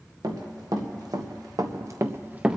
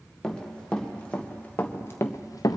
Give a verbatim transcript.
(no speech)